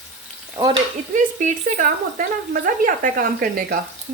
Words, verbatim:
और इतनी स्पीड से काम होता है ना, मज़ा भी आता है काम करने का।